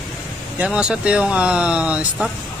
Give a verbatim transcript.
Yan mga sir, ito yung uh, stock